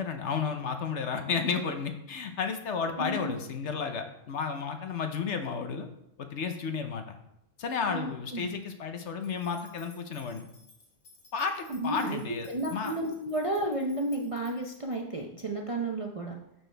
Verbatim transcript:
అవునవును. మా తమ్ముడేరా అనేవాడిని. అనిస్తే వాడు పాడేవాడు సింగర్‌లాగా. మా మాకన్నా మా జూనియర్ మా వాడు. ఓ త్రీ ఇయర్స్ జూనియర్ మాట. సరే ఆడు హుహు. స్టేజ్ ఎక్కేసి పాడేసేవాడు. మేము మాత్రం కిందన కూర్చునేవాడిని. పాటలకి హుహు. పాటలండి మా చిన్నప్పటి నుంచి కూడా వినడం మీకు బాగా ఇష్టం అయితే చిన్నతనంలో కూడా.